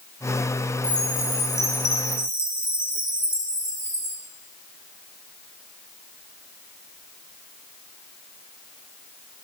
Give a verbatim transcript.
(no speech)